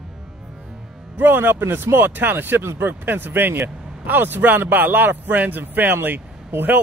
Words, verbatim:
Growing up in the small town of Shippensburg, Pennsylvania, I was surrounded by a lot of friends and family who helped